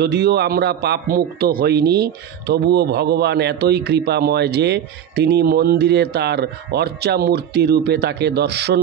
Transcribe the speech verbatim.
যদিও আমরা পাপমুক্ত হইনি, তবুও ভগবান এতই কৃপাময় যে তিনি মন্দিরে তার অর্চা মূর্তি রূপে তাকে দর্শন